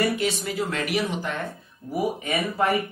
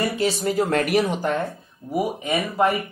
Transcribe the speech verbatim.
case में जो median होता है वो एन बाई